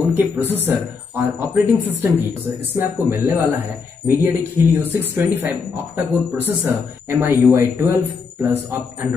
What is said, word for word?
उनके प्रोसेसर और operating system की। इसमें आपको मिलने वाला है MediaTek Helio six twenty five octa core processor, M I you I twelve plus